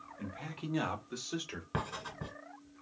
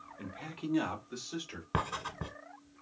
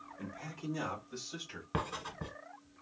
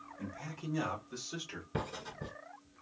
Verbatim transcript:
and packing up the sister.